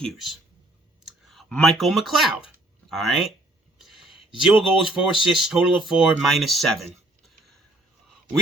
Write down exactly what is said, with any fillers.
Hughes. Michael McLeod. All right. Zero goals, four assists, total of four, minus seven.